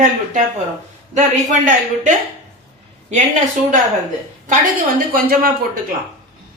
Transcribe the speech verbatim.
விட்டா போறோம். இந்த ரீஃபண்ட் ஆயில் விட்டு எண்ணெய் சூடாகிறது. கடுகு வந்து கொஞ்சமா போட்டுக்கலாம்.